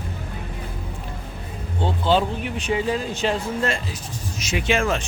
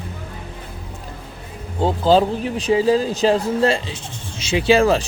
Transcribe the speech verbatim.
O kargo gibi şeylerin içerisinde şeker var.